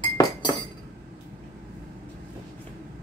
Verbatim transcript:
(no speech)